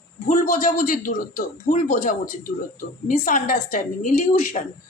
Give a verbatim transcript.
ভুল বোঝাবুঝির দূরত্ব ভুল বোঝাবুঝির দূরত্ব মিসআন্ডারস্ট্যান্ডিং, ইলিউশন,